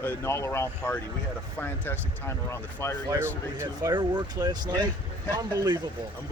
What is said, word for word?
an all-around party. We had a fantastic time around the fire, fire yesterday. We had too. fireworks last night. Yeah. Unbelievable.